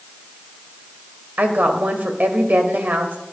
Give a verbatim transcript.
I've got one for every bed in the house.